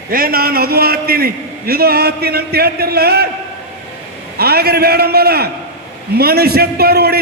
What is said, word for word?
ಏ ನಾನು ಅದು ಹಾಕ್ತೀನಿ ಇದು ಹಾಕ್ತೀನಿ ಅಂತ ಹೇಳ್ತಿರ್ಲ, ಆಗರಿ ಬೇಡಂಬಲ್ಲ ಮನುಷ್ಯತ್ವ